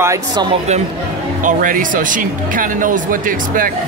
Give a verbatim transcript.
tried some of them already, so she kind of knows what to expect.